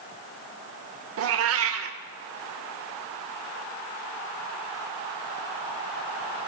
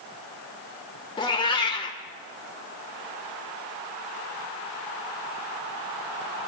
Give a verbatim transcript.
(no speech)